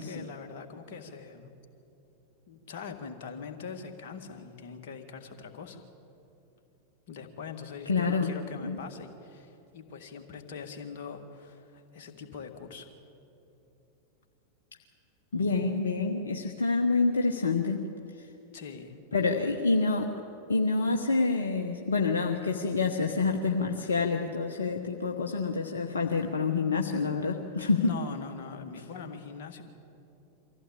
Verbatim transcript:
que la verdad como que se, ¿sabes? Mentalmente se cansan y tienen que dedicarse a otra cosa. Después, entonces claro. Yo no quiero que me pase y, y pues siempre estoy haciendo ese tipo de curso. Bien, bien, eso está muy interesante. Sí. Pero, y no, y no hace, bueno, no, es que si ya se haces artes marciales y todo ese tipo de cosas, no te hace falta ir para un gimnasio, la verdad. No, no, no, bueno, mi gimnasio